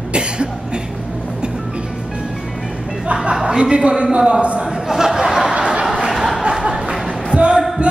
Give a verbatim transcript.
Hindi ko rin mabasa. Third